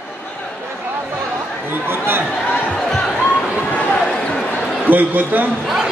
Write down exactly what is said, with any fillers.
Kolkata Kolkata